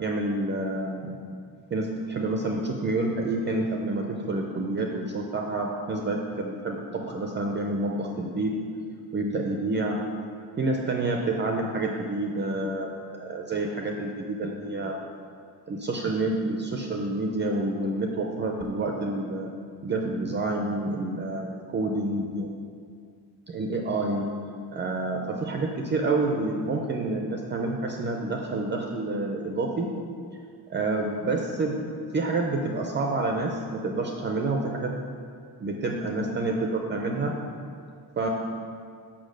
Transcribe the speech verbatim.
يعمل في ناس بتحب مثلا تشوف نيويورك ايه كانت قبل ما تدخل الكليات والشغل بتاعها، في ناس بقت بتحب الطبخ مثلا بيعمل مطبخ في البيت ويبدأ يبيع. في ناس تانية بتتعلم حاجات جديدة زي الحاجات الجديدة اللي هي السوشيال ميديا السوشيال ميديا واللي توفرت دلوقتي الجرافيك ديزاين، الكودينج، الاي اي. ففي حاجات كتير قوي ممكن الناس تعملها بحيث انها تدخل دخل اضافي. آه، بس في حاجات بتبقى صعبة على ناس ما تقدرش تعملها، وفي حاجات بتبقى ناس تانية تقدر تعملها. ف